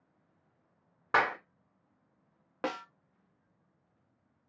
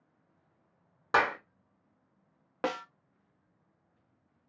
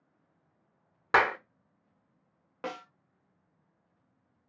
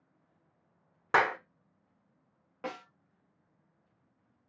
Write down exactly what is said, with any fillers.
(no speech)